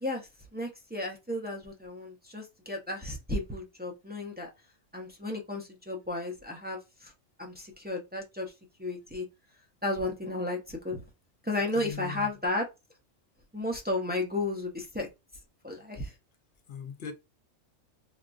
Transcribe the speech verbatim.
Yes, next year I feel that's what I want. Just to get that stable job, knowing that um when it comes to job wise, I have I'm secured. That job security. That's one thing I would like to go. Because I know if I Mm, have that, most of my goals will be set for life. okay.